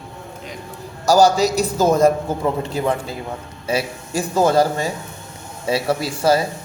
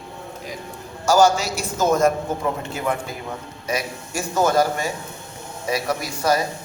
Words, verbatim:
अब आते हैं इस दो हज़ार को प्रॉफिट की बांटने की बात। एक इस दो हज़ार में एक का भी हिस्सा है